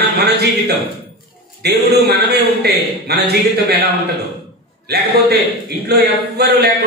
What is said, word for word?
మన జీవితం దేవుడు మనమే ఉంటే మన జీవితం ఎలా ఉంటుందో, లేకపోతే ఇంట్లో ఎవ్వరు లేకపోతే